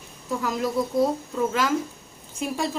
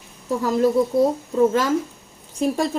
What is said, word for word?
तो हम लोगों को प्रोग्राम सिंपल